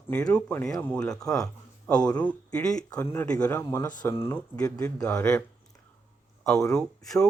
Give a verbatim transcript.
ನಿರೂಪಣೆಯ ಮೂಲಕ ಅವರು ಇಡೀ ಕನ್ನಡಿಗರ ಮನಸ್ಸನ್ನು ಗೆದ್ದಿದ್ದಾರೆ. ಅವರು ಶೋ